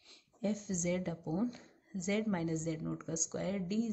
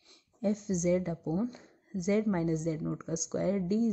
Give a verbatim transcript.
F Z upon Z minus Z note का square D